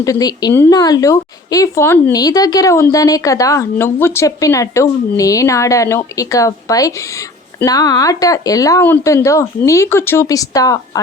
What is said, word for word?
ఉంటుంది. ఇన్నాళ్ళు ఈ ఫోన్ నీ దగ్గర ఉందనే కదా నువ్వు చెప్పినట్టు నేను ఆడాను. ఇకపై నా ఆట ఎలా ఉంటుందో నీకు చూపిస్తా